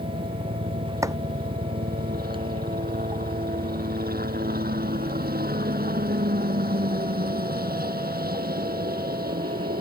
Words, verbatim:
(no speech)